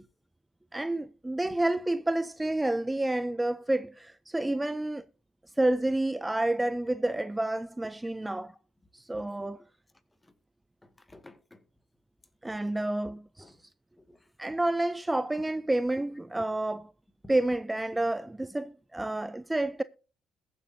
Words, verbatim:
and they help people stay healthy and uh, fit. So even surgery are done with the advanced machine now. So and uh, and online shopping and payment uh, payment and uh, this uh, it's it